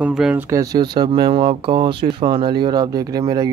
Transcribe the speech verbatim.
Friends, कैसे हो सब। मैं हूं आपका होस्ट इरफान अली और आप देख रहे हैं मेरा